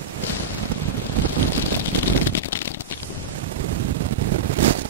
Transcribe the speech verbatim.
(no speech)